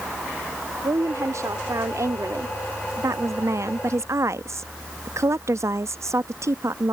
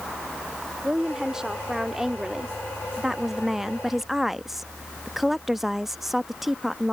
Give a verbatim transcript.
William Henshaw frowned angrily. That was the man, but his eyes, the collector's eyes, sought the teapot and